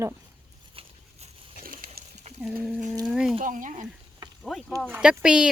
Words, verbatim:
เอ้ยกองยังโอ้ยกองจักปี